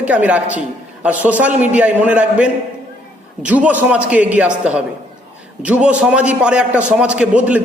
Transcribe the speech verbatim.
আমি রাখছি। আর সোশ্যাল মিডিয়ায় মনে রাখবেন, যুব সমাজকে এগিয়ে আসতে হবে। যুব সমাজই পারে একটা সমাজকে বদলে